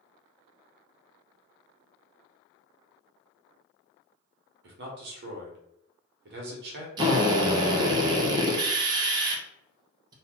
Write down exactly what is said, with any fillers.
If not destroyed, it has a chance.